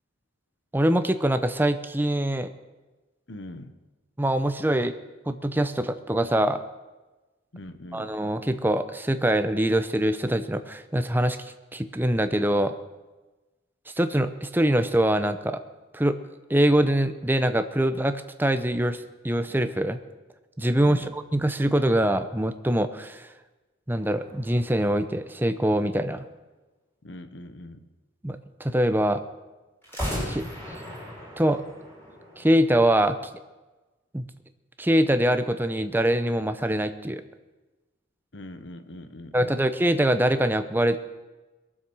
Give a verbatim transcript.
俺も結構なんか最近、うん。まあ面白いポッドキャストとか、とかさ、うんうん。あの結構世界のリードしてる人たちのやつ話聞聞くんだけど、一つの、一人の人はなんか、プロ、英語で、でなんか、プロダクトタイズ your, yourself 自分を商うん。品化することが最も、なんだろう、人生において成功みたいな。うんうんまあ、例えば、けと、ケイタは、ケイタであることに誰にも勝れないっていう。うん。うんうんうんだから例えばケイタが誰かに憧れ